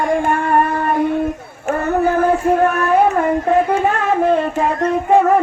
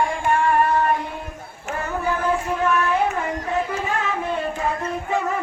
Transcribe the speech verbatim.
ओम नमः शिवाय मंत्र तुला मी कधीच